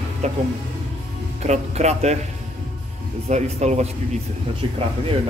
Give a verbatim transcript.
taką krat kratę zainstalować w piwnicy. Znaczy kratę, nie wiem